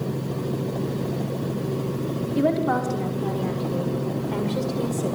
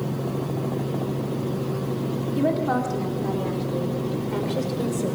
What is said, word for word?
You went to Boston, I thought, after, anxious to get sick.